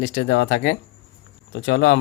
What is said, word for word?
লিস্টে দেওয়া থাকে। তো চলো